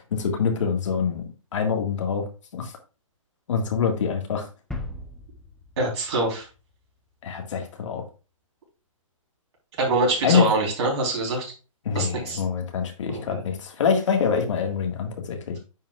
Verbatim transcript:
mit so Knüppel und so 'n Eimer oben drauf. Und so bleibt die einfach. Er hat's drauf. Er hat's echt drauf. Aber im Moment spielst du aber auch nicht, ne? Hast du gesagt? Hast Ne, nix. momentan spiele ich grad nichts. Vielleicht fange ich aber echt mal Elden Ring an tatsächlich.